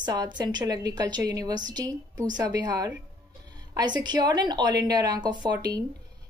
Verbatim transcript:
South Central Agriculture University, Pusa, Bihar. I secured an All India rank of fourteen